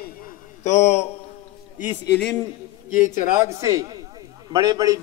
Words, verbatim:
तो इस इल्म के चिराग से बड़े बड़े